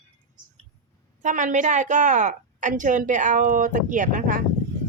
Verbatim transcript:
ถ้ามันไม่ได้ก็อัญเชิญไปเอาตะเกียบนะคะ